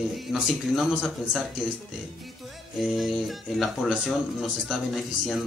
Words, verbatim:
eh, nos inclinamos a pensar que este, eh, la población nos está beneficiando